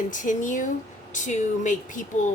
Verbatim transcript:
continue to make people